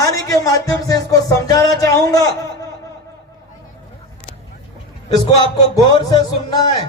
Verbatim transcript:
कहानी के माध्यम से इसको समझाना चाहूंगा। इसको आपको गौर से सुनना है।